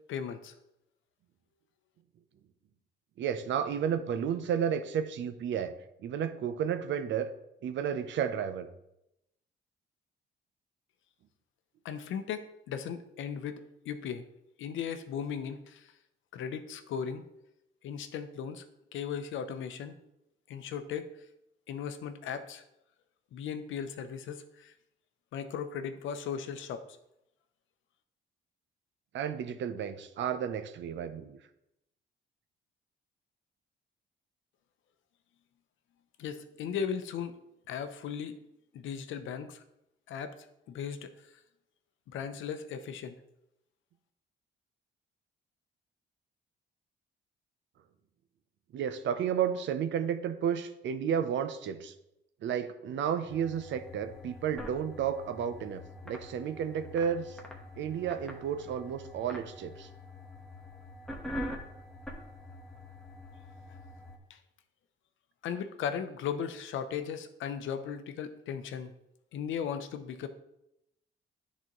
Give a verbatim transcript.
payments. Yes, now even a balloon seller accepts U P I, even a coconut vendor, even a rickshaw driver. And fintech doesn't end with U P I. India is booming in credit scoring, instant loans, K Y C automation, insurtech, investment apps, B N P L services, microcredit for social shops. And digital banks are the next wave, I believe. Yes, India will soon have fully digital banks, apps based, branchless, efficient. Yes, talking about the semiconductor push, India wants chips. Like now, here's a sector people don't talk about enough. Like semiconductors, India imports almost all its chips. And with current global shortages and geopolitical tension, India wants to become